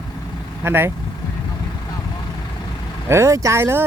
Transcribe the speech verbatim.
คันไหนเออจ่ายเลย